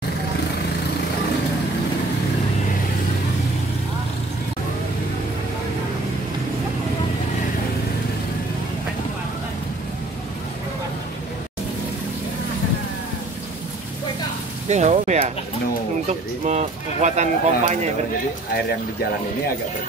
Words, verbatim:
Itu nggak apa ya? No. Untuk jadi, kekuatan pompanya. Uh, no, jadi air yang di jalan ini agak